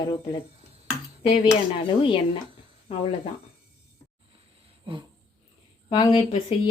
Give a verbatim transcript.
கருவேப்பிலை, தேவையான அளவு எண்ணெய், அவ்வளோதான். வாங்க இப்போ செய்ய